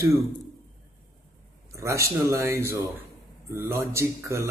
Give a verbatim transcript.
to rationalize or logicalize